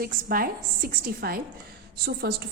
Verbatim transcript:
six by sixty-five. So first of